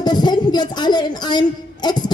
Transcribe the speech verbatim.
befinden wir uns alle in einem